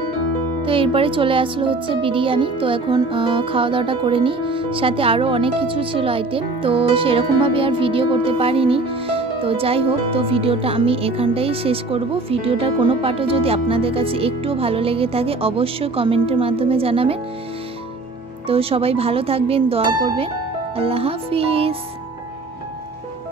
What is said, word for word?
তো এরপরে চলে আসলো হচ্ছে বিরিয়ানি। তো এখন খাওয়া দাওয়াটা করে নিই, সাথে আরও অনেক কিছু ছিল আইটেম, তো সেরকমভাবে আর ভিডিও করতে পারিনি। তো যাই হোক, তো ভিডিওটা আমি এখানটাই শেষ করব। ভিডিওটার কোনো পার্টও যদি আপনাদের কাছে একটুও ভালো লেগে থাকে অবশ্যই কমেন্টের মাধ্যমে জানাবেন। তো সবাই ভালো থাকবেন, দোয়া করবেন। আল্লাহ হাফিজ।